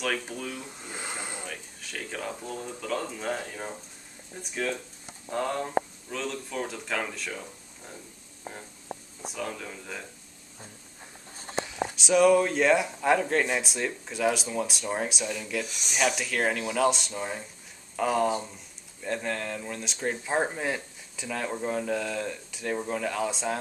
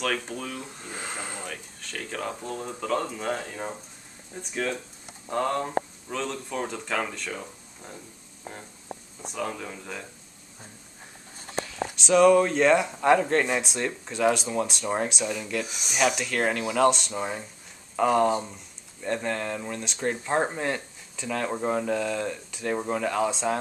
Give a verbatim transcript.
like blue, you know, kind of like shake it up a little bit. But other than that, you know, it's good. Um, really looking forward to the comedy show, and yeah, that's what I'm doing today. So yeah, I had a great night's sleep because I was the one snoring, so I didn't get have to hear anyone else snoring. Um, and then we're in this great apartment tonight. We're going to today. We're going to Ellis Island.